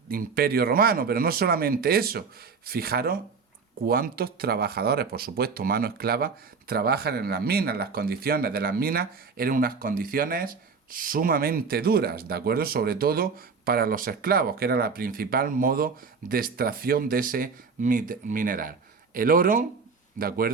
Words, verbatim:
Imperio Romano, pero no solamente eso. Fijaros cuántos trabajadores, por supuesto, mano esclava, trabajan en las minas. Las condiciones de las minas eran unas condiciones sumamente duras, ¿de acuerdo? Sobre todo para los esclavos, que era la principal modo de extracción de ese mineral. El oro, ¿de acuerdo?